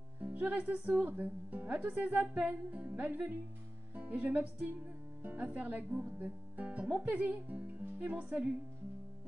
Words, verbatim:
Je reste sourde à tous ces appels malvenus, et je m'obstine à faire la gourde pour mon plaisir et mon salut.